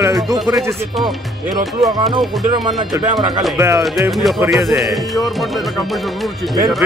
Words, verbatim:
دو خوري چې تو ایروتلو غانو خډره منه چې بیا راکاله بیا دې یو خوري ده